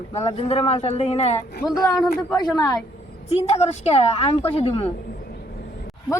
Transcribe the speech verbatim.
মেলা দিন ধরে মাল টাল দেখি না। বন্ধু আমার হাতে পয়সা নাই। চিন্তা করিস কে, আমি পয়সা দিব।